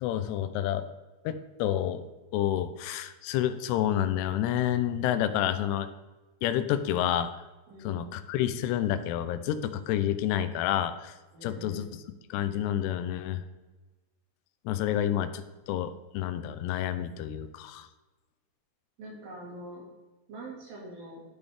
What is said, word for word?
そうそう、ただ、ペットをする、そうなんだよね。だ、だからその、やるときは、その、隔離するんだけど、ずっと隔離できないから、ちょっとずつって感じなんだよね。まあ、それが今、ちょっと、なんだろう、悩みというか。